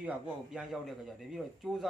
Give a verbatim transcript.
ဒီကကိုပြန်ရောက်တဲ့ခါကျတပြီးတော့စူးစမ်း